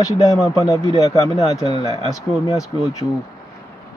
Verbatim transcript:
She diamond upon that video because I'm not telling like I scroll me I scroll through